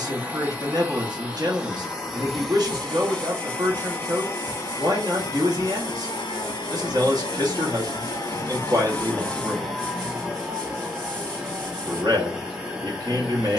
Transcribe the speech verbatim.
to encourage benevolence and gentleness. And if he wishes to go without the fur-trimmed coat, why not do as he asks? Missus Ellis kissed her husband and quietly left the room. For Red, it came to man.